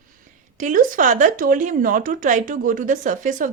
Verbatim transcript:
Tilu's father told him not to try to go to the surface of